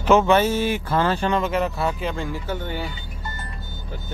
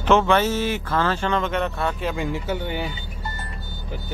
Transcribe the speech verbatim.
तो भाई खाना शाना वगैरह खा के अभी निकल रहे हैं।